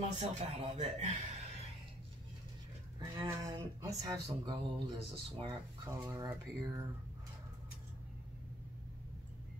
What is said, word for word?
myself out of it. And let's have some gold as a swap color up here.